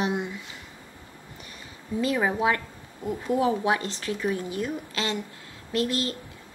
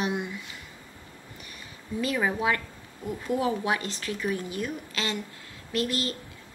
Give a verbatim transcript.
Um, mirror what, who or what is triggering you, and maybe